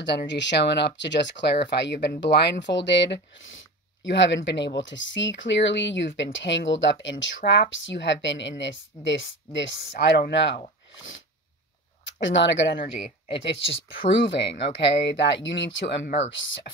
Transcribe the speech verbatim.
energy showing up to just clarify. You've been blindfolded. You haven't been able to see clearly. You've been tangled up in traps. You have been in this, this, this, I don't know. It's not a good energy. It, it's just proving, okay, that you need to immerse